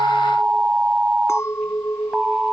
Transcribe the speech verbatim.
(no speech)